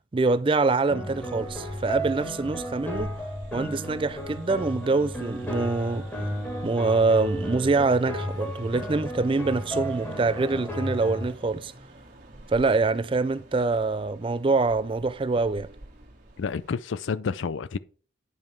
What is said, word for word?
بيوديه على عالم تاني خالص، فقابل نفس النسخة منه، مهندس ناجح جدا ومتجوز م... م... مذيعة ناجحة برضه، والاتنين مهتمين بنفسهم وبتاع، غير الاتنين الأولانيين خالص. فلا يعني فاهم انت، موضوع موضوع حلو أوي يعني. لا القصه صدق شوقتني